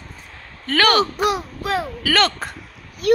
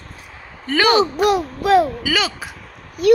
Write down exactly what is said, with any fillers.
Look. Look.